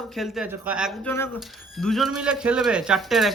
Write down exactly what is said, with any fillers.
খেলতে আছে, একজনে দুজন মিলে খেলবে চারটে